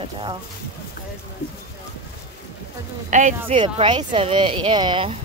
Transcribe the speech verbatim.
I had to see the price of it, yeah.